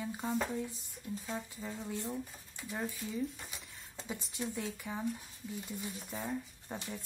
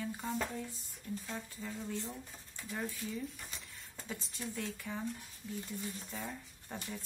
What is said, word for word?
And countries, in fact, very little, very few, but still they can be delivered there. But that's